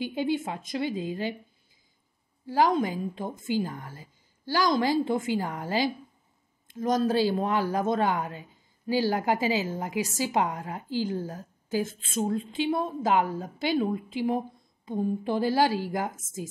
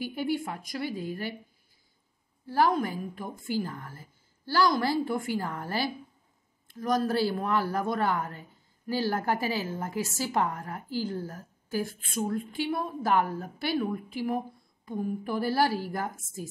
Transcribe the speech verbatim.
e vi faccio vedere l'aumento finale. L'aumento finale lo andremo a lavorare nella catenella che separa il terzultimo dal penultimo punto della riga stessa.